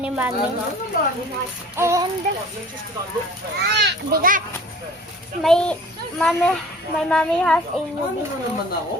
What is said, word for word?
ni Mami. And bigat. My Mami, my Mommy has a new business.